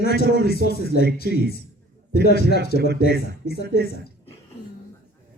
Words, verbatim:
Natural resources like trees, they don't have to, but desert. It's a desert.